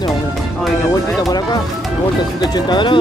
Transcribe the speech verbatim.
No, no, una vueltita por acá, una vuelta a ciento ochenta grados.